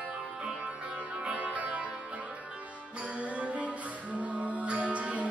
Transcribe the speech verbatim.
(no speech)